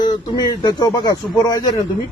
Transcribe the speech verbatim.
तुम्ही त्याच्यावर बघा, सुपरवायझर आहे तुम्ही.